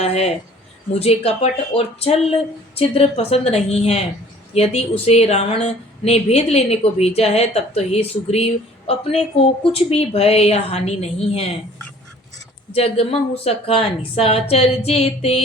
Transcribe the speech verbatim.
है। मुझे कपट और छल छिद्र पसंद नहीं है। यदि उसे रावण ने भेद लेने को भेजा है तब तो हे सुग्रीव, अपने को कुछ भी भय या हानि नहीं है। जगमहु सखा निशाचर जेते